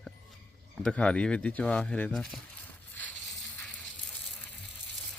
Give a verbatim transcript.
ਦਿਖਾ ਲਈਏ ਵੀਰ ਜੀ ਚਵਾ ਫਿਰ ਇਹਦਾ ਆਪਾਂ।